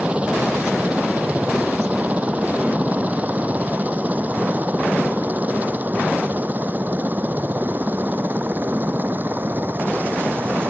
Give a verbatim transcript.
(no speech)